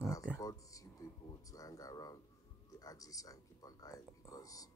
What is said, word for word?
Okay. I've called few people to hang around the axis and keep an eye because